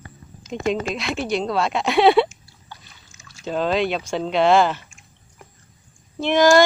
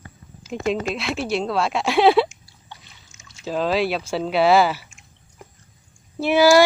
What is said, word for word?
Cái chân kìa, cái chân của bà kìa. Trời ơi, dọc xình kìa. Như ơi.